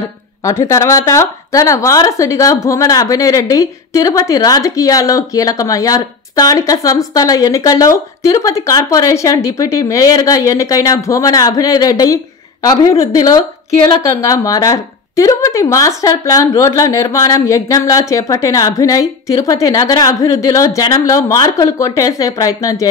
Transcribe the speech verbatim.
అటు తర్వాత తన వారసుడిగా భూమన అభినయ్ రెడ్డి తిరుపతి రాజకీయాల్లో కీలకమయ్యారు. స్థానిక సంస్థల ఎన్నికల్లో తిరుపతి కార్పొరేషన్ డిప్యూటీ మేయర్గా ఎన్నికైన భూమన అభినయ్ రెడ్డి అభివృద్ధిలో కీలకంగా మారారు. తిరుపతి మాస్టర్ ప్లాన్ రోడ్ల నిర్మాణం యజ్ఞంలా చేపట్టిన అభినయ్ తిరుపతి నగర అభివృద్ధిలో జనంలో మార్కులు కొట్టేసే ప్రయత్నం చేశారు.